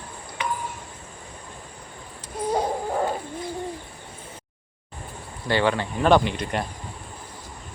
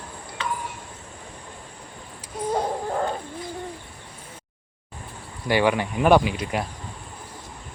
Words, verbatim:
டேய் வரனே, என்னடா பண்ணிக்கிட்டு இருக்க?